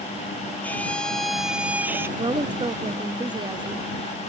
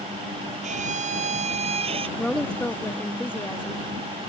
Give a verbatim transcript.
Rowan spoke with enthusiasm.